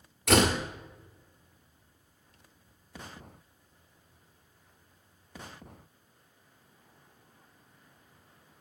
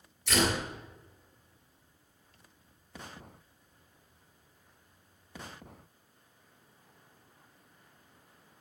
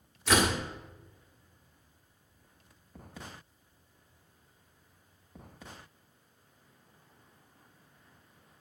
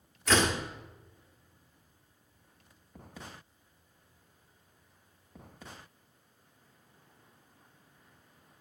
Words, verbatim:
(no speech)